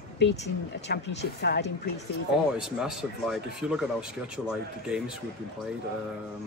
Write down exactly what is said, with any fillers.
beating a championship side in pre-season? Oh, it's massive. Like if you look at our schedule, like the games we've been played, um,